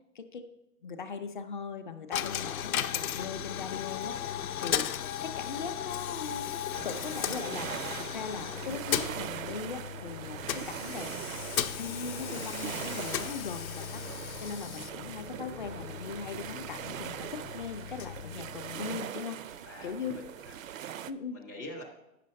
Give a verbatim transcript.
cái cái người ta hay đi xe hơi và người ta hay rơi trên radio á, thì cái cảm giác nó tích cực với lại là thật ra là cái đất nước mình đi á, thì cái cảnh đẹp thiên nhiên nó xung quanh mình nó đều nó gần và thấp, cho nên là mình cũng hay có thói quen là mình đi hay đi ngắm cảnh thì mình thích nghe những cái loại nhạc bình minh, đúng không? Kiểu như Mình nghĩ á là